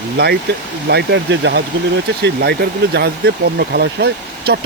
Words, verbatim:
light lighter যে জাহাজগুলি রয়েছে সেই লাইটারগুলো জাহাজ দিয়ে পণ্য খালাস হয় চট্টগ্রাম